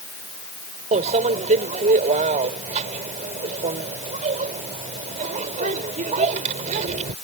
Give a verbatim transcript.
Oh, someone didn't clear. Wow. This one.